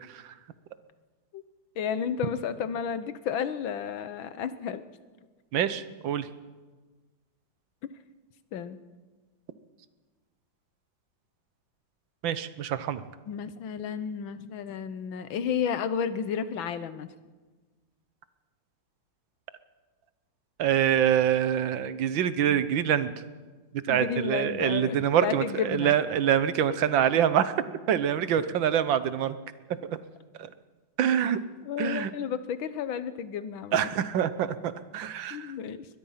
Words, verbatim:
يعني انت بس، طب ما انا اديك سؤال آه، اسهل. ماشي قولي. استنى. ماشي مش هرحمك. مثلا مثلا ايه هي اكبر جزيرة في العالم مثلا؟ آه جزيرة جري- جرينلاند بتاعت ال- جرينلاند، اه الدنمارك بتاعت مت... الجبنة. اللي اللي امريكا متخانقة عليها مع اللي امريكا متخانقة عليها مع الدنمارك. آه، لا انا بفتكرها بعلبة الجبنة عامة. ماشي.